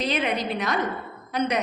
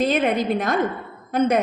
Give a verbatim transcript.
பேரறிவினால் அந்த